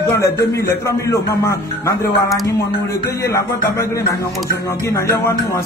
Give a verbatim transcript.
Dans les deux mille, les trois mille, maman, n'andre wala ni mon ou le que la côte avec les nangamos, qui n'a jamais